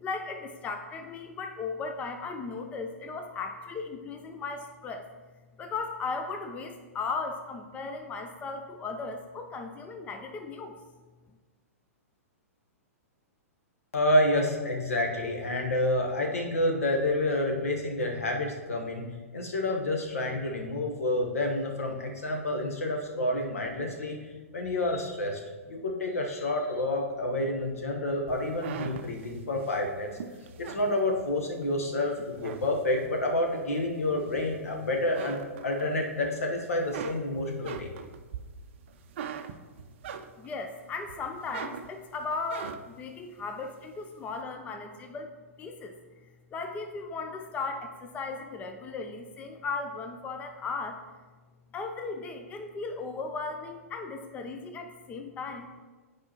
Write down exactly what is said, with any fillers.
Like it distracted me, but over time I noticed it was actually increasing my stress because I would waste hours comparing myself to others or consuming negative news. Uh, yes, exactly. And uh, I think uh, that they were replacing their habits come in instead of just trying to remove uh, them. From example, instead of scrolling mindlessly when you are stressed, you could take a short walk away in general or even deep breathing for five minutes. It's not about forcing yourself to be perfect, but about giving your brain a better an alternate that satisfies the same emotional pain. Yes, and sometimes it's about breaking habits into smaller, manageable pieces. Like if you want to start exercising regularly, saying I'll run for an hour every day can feel overwhelming and discouraging at the same time.